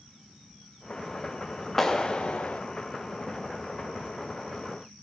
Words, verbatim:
(no speech)